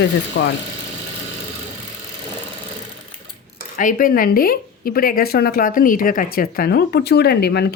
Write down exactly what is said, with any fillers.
వేసేసుకోవాలి. అయిపోయిందండి. ఇప్పుడు ఎగస్ట్రా ఉన్న క్లాత్ నీట్గా కట్ చేస్తాను. ఇప్పుడు చూడండి మనకి